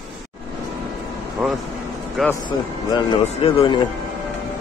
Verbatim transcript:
Вот кассы дальнего следования.